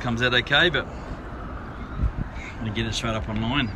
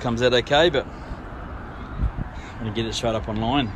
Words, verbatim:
comes out okay, but I'm gonna get it straight up online.